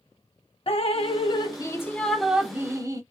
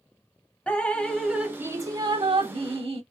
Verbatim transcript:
Bello chi ti amavi